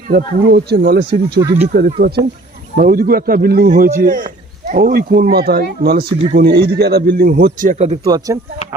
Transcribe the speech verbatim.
এটা পুরো হচ্ছে নলেজ সিটি চতুর্দিকটা দেখতে পাচ্ছেন, মানে ওইদিকেও একটা বিল্ডিং হয়েছে ওই কোন মাথায় নলেজ সিটির কোণে, এইদিকে একটা বিল্ডিং হচ্ছে একটা দেখতে পাচ্ছেন।